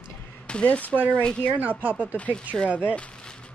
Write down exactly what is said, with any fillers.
This sweater right here, and I'll pop up the picture of it.